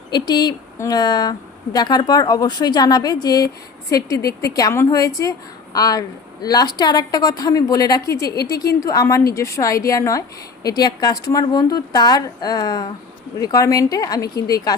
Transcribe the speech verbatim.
এটি দেখার পর অবশ্যই জানাবে যে সেটটি দেখতে কেমন হয়েছে। আর লাস্টে আর একটা কথা আমি বলে রাখি যে এটি কিন্তু আমার নিজস্ব আইডিয়া নয়, এটি এক কাস্টমার বন্ধু তার রিকোয়ারমেন্টে আমি কিন্তু এই কাজ